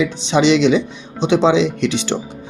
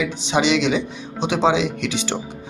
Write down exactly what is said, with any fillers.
ছাড়িয়ে গেলে হতে পারে হিট স্ট্রোক।